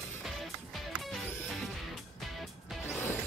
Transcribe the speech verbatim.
(no speech)